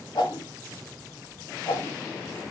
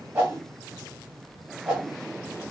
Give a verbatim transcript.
(no speech)